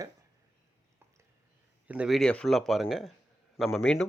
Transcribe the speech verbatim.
இந்த வீடியோ ஃபுல்லாக பாருங்கள். நம்ம மீண்டும்